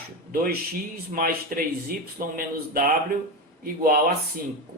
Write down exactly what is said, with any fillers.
dois x mais três y menos w igual a cinco.